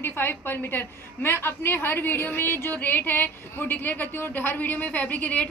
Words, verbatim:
पच्चीस पर मीटर। मैं अपने हर वीडियो में जो रेट है वो डिक्लेयर करती हूँ, हर वीडियो में फैब्रिक की रेट